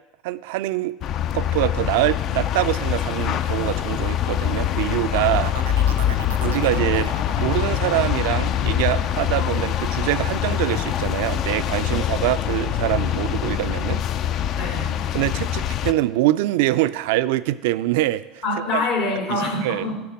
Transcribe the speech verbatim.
하는 것보다 더 나을, 낫다고 생각하는 경우가 종종 있거든요. 그 이유가 우리가 이제 모르는 사람이랑 얘기하다 보면 그 주제가 한정적일 수 있잖아요. 내 관심사가 그 사람 모르고 이러면은. 근데 챗지피티는 모든 내용을 다 알고 있기 때문에 아, 나에 대해서